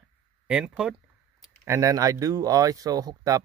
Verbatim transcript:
input, and then I do also hooked up